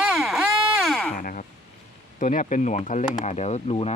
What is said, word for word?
นะครับตัวเนี้ยเป็นหน่วงคันเร่งอ่ะเดี๋ยวดูนะ